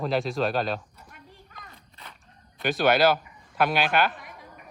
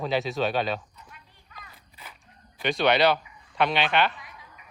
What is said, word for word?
คุณยายสวยๆก่อนเร็วสวยๆเร็วทำไงคะ